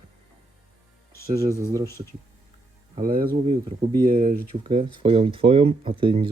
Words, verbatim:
Szczerze zazdroszczę ci. Ale ja złowię jutro. Pobiję życiówkę swoją i twoją, a ty nic.